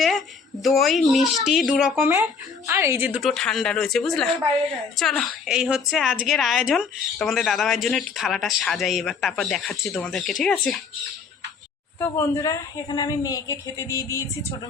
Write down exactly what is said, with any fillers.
দই মিষ্টি দু রকমের, আর এই যে দুটো ঠান্ডা রয়েছে, বুঝলা। চলো এই হচ্ছে আজকের আয়োজন। তোমাদের দাদাভাইয়ের জন্য একটু থালাটা সাজাই এবার, তারপর দেখাচ্ছি তোমাদেরকে, ঠিক আছে। তো বন্ধুরা এখানে আমি মেয়েকে খেতে দিয়ে দিয়েছি, ছোটো